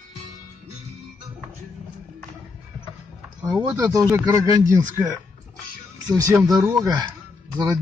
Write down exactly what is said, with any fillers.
А вот это уже Карагандинская совсем дорога.